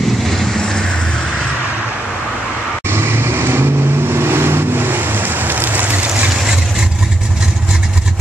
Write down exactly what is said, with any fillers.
(no speech)